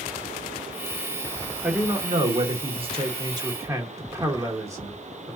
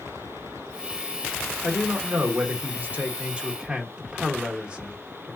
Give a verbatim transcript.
I do not know whether he has taken into account the parallelism